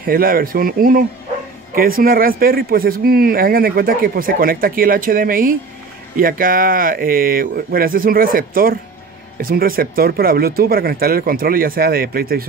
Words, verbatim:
Es la versión uno, que es una Raspberry, pues es un, hagan de cuenta que pues se conecta aquí el H D M I y acá, eh, bueno, este es un receptor, es un receptor para Bluetooth para conectarle el control ya sea de PlayStation